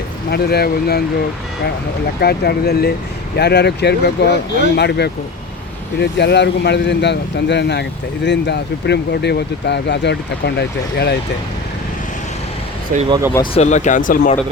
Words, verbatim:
ಮಾಡಿದ್ರೆ ಒಂದೊಂದು ಲೆಕ್ಕಾಚಾರದಲ್ಲಿ ಯಾರ್ಯಾರಿಗೆ ಸೇರಬೇಕು ಹಂಗೆ ಮಾಡಬೇಕು. ಈ ರೀತಿ ಎಲ್ಲರಿಗೂ ಮಾಡೋದ್ರಿಂದ ತೊಂದರೆನೇ ಆಗುತ್ತೆ. ಇದರಿಂದ ಸುಪ್ರೀಂ ಕೋರ್ಟ್ ಇವತ್ತು ತ ಅಥಾರಿಟಿ ತಗೊಂಡೈತೆ ಹೇಳೈತೆ. ಸೊ ಇವಾಗ ಬಸ್ ಎಲ್ಲ ಕ್ಯಾನ್ಸಲ್ ಮಾಡಿದ್ರೆ